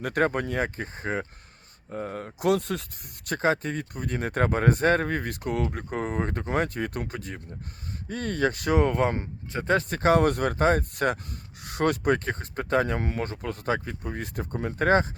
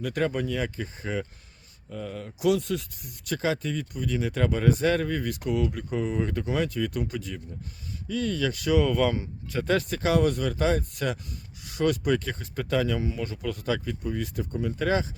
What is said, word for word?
Не треба ніяких консульств чекати відповіді, не треба резервів, військово-облікових документів і тому подібне. І якщо вам це теж цікаво, звертайтеся, щось по якихось питанням можу просто так відповісти в коментарях.